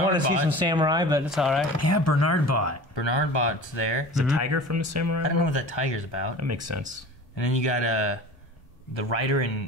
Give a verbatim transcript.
I want to see some samurai, but it's all right. Yeah, Bernard Bot. Bernard Bot's there. Is mm-hmm. a tiger from the samurai? I don't know what that tiger's about. That makes sense. And then you got uh, the writer and